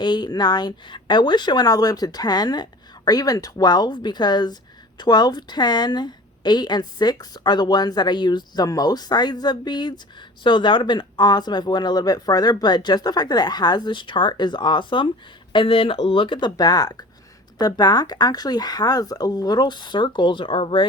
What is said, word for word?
eight, nine. I wish it went all the way up to ten or even twelve, because twelve, ten, eight, and six are the ones that I use the most size of beads. So that would have been awesome if it went a little bit further, but just the fact that it has this chart is awesome. And then look at the back. The back actually has little circles already.